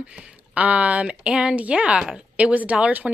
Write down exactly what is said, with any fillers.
Um, and yeah, it was a dollar twenty.